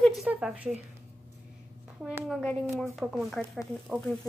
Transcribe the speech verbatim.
Good stuff, actually. Planning on getting more Pokemon cards so I can open for